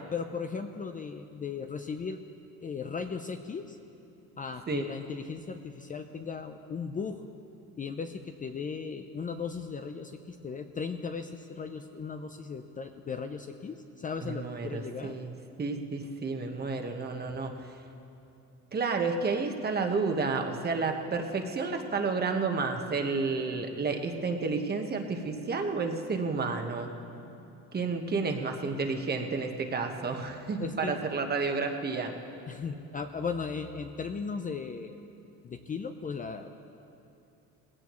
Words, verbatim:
Pero, por ejemplo, de, de recibir eh, rayos X, a sí. que la inteligencia artificial tenga un bug y en vez de que te dé una dosis de rayos X, te dé treinta veces rayos, una dosis de, de rayos X, ¿sabes a lo que quiero llegar? Sí, sí, sí, sí, me muero, no, no, no. Claro, es que ahí está la duda, o sea, la perfección la está logrando más el, la, esta inteligencia artificial o el ser humano. ¿Quién, quién es más inteligente en este caso para hacer la radiografía? Ah, bueno, en, en términos de, de kilo, pues la